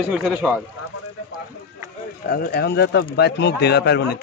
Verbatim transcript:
এখন যা তো বাইত মুখ দেখা পারবো না।